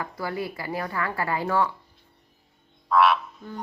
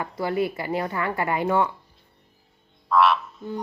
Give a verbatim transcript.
ตัวเลขกับแนวทางก็ได้เนาะ